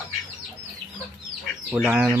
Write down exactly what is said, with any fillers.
Wala na